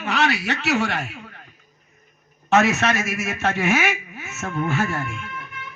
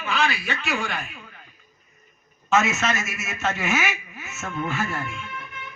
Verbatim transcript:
वहां यज्ञ हो रहा है और ये सारे देवी देवता जो हैं सब वहां जा रहे हैं।